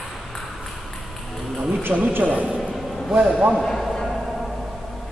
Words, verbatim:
Lucha, lucha. Puede, vamos.